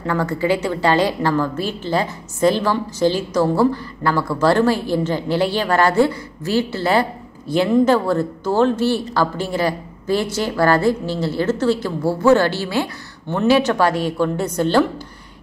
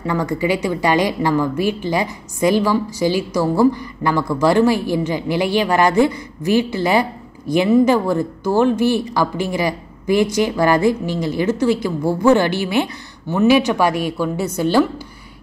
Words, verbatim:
நமக்கு கிடைத்துவிட்டாலே நம்ம வீட்டில் செல்வம் செழித்தோங்கும், நமக்கு வறுமை என்ற நிலையே வராது, வீட்டில் எந்த ஒரு தோல்வி அப்படிங்கிற பேச்சே வராது. நீங்கள் எடுத்து வைக்கும் ஒவ்வொரு அடியுமே முன்னேற்ற பாதையை கொண்டு செல்லும்.